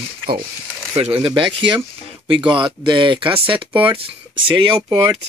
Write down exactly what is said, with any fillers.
oh, first of all, in the back here we got the cassette port, serial port,